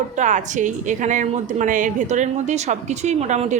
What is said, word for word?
আছেই এখানের মধ্যে, মানে এর ভেতরের মধ্যেই সব কিছুই মোটামুটি